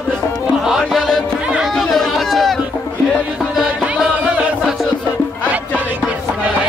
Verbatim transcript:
Bahar gelip tüylü gülür açılır, yeryüzüne güller saçılır. Hep gelin gitsinler.